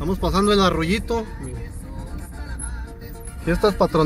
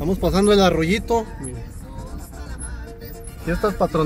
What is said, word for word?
Estamos pasando el arroyito. Miren. Y estas patronadas